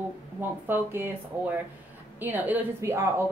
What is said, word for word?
won't focus, or, you know, it'll just be all over